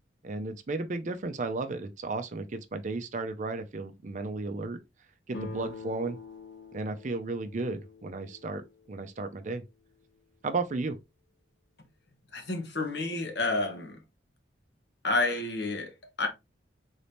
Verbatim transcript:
and it's made a big difference. I love it. It's awesome. It gets my day started right. I feel mentally alert, get the blood flowing, and I feel really good when I start when I start my day. How about for you? I think for me, um, I